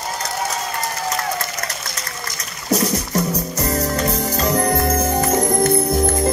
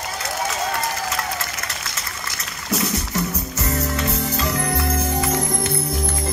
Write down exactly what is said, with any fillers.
(no speech)